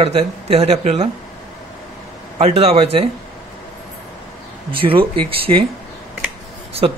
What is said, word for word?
काढतायत त्यासाठी आपल्याला अल्ट दाबायचं आहे. झिरो एकशे सत्तर